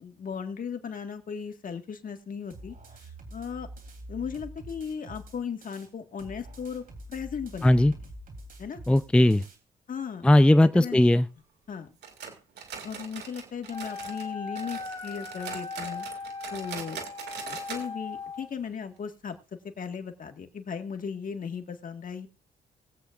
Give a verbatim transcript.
Boundaries बनाना कोई selfishness नहीं होती। अ, मुझे लगता है कि ये आपको इंसान को ऑनेस्ट और प्रेज़ेंट हाँ जी, बनाती है, है ना? ओके। हाँ, हाँ, ये बात तो अगर सही है। हाँ, और मुझे लगता है जब मैं अपनी लिमिट्स क्लियर कर देती हूँ, तो कोई भी ठीक है मैंने आपको सब सबसे पहले बता दिया कि भाई मुझे ये नहीं पसंद है,